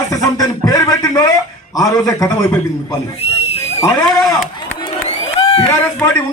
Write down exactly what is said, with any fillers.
రాష్ట్ర సమితి అని పేరు పెట్టిందో ఆ రోజే కథం అయిపోయింది మీ పని. అవునా? TRS party